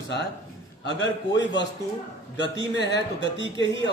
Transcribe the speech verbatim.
अगर कोई वस्तु गति में है तो गति के ही